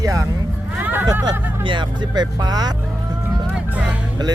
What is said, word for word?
อย่างเงียบสิไปปาด